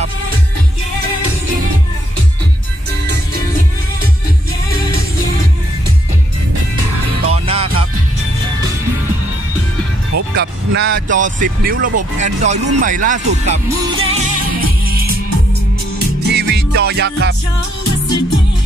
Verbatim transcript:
ตอนหน้าครับพบกับหน้าจอสิบนิ้วระบบ Android รุ่นใหม่ล่าสุดครับทีวีจอยักษ์ครับ